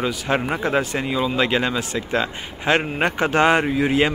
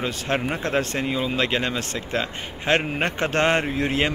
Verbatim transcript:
Her ne kadar senin yolunda gelemezsek de, her ne kadar yürüyemezsek